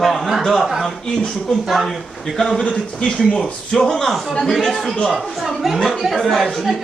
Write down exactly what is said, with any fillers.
надати нам іншу компанію, яка нам видати технічну мову. З цього нас вийде сюди. Не попереджені.